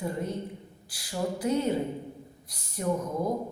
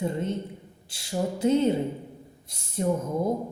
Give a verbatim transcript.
три, чотири. Всього